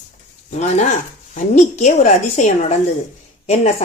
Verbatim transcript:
ஆனா அன்னிக்கே ஒரு அதிசயம் நடந்தது. என்ன